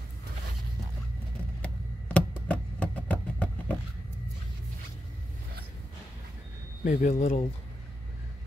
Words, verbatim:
Maybe a little